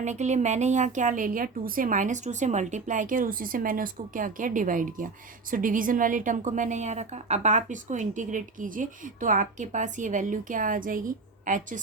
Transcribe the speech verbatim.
करने के लिए मैंने यहाँ क्या ले लिया, टू से माइनस टू से मल्टीप्लाई किया और उसी से मैंने उसको क्या किया, डिवाइड किया। सो डिवीज़न वाले टर्म को मैंने यहाँ रखा। अब आप इसको इंटीग्रेट कीजिए तो आपके पास ये वैल्यू क्या आ जाएगी, एच